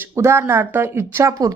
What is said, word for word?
उदाहरणार्थ इच्छापूर्ती,